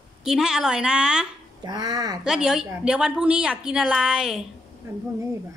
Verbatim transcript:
กินให้อร่อยนะจ้าแล้วเดี๋ยวเดี๋ยววันพรุ่งนี้อยากกินอะไรวันพรุ่งนี้ป่ะ